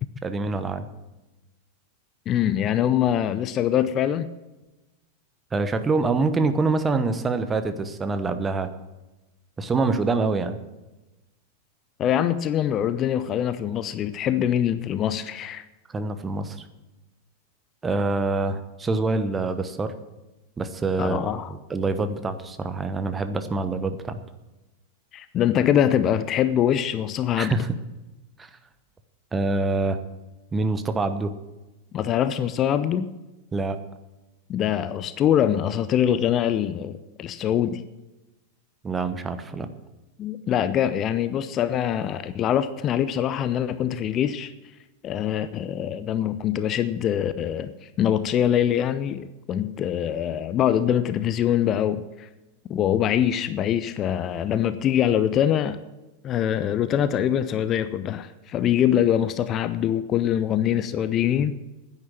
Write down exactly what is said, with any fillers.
مش قديمين ولا حاجة. امم يعني هم لسه جداد فعلا. آه، شكلهم أو ممكن يكونوا مثلا السنة اللي فاتت السنة اللي قبلها، بس هما مش قدام قوي يعني. طب يا عم تسيبنا من الأردني وخلينا في المصري، بتحب مين في المصري؟ خلينا في المصري. آه، أستاذ وائل آه، جسار. بس آه، اه. اللايفات بتاعته الصراحة يعني أنا بحب أسمع اللايفات بتاعته. ده انت كده هتبقى بتحب وش مصطفى عبده. آه، مين مصطفى عبده؟ ما تعرفش مصطفى عبده؟ لا. ده أسطورة من أساطير الغناء ال- السعودي. لا مش عارفه لا. لا جا يعني بص، أنا اللي عرفني عليه بصراحة إن أنا كنت في الجيش. آه، آه، لما كنت بشد آه، نبطشية ليلي، يعني كنت آه، بقعد قدام التلفزيون بقى و- وبعيش بعيش. فلما بتيجي على روتانا، آه، روتانا تقريبا السعودية كلها، فبيجيب لك بقى مصطفى عبده وكل المغنيين السعوديين.